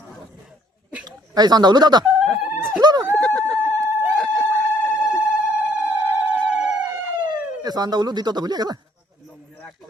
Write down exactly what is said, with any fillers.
Ay, saan daw? Ludaw to. Eh, saan daw? Dito to. Buliya ka ta.